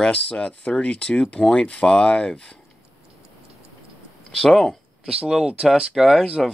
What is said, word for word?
Press at thirty-two point five. So, just a little test, guys, of